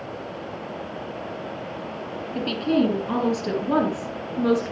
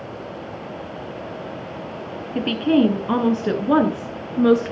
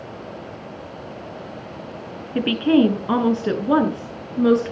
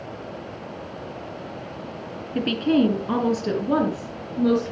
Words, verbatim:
It became almost at once the most